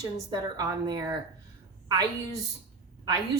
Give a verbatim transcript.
that are on there. I use I use